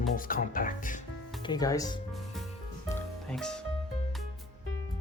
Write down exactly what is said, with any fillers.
most compact. Okay guys, thanks.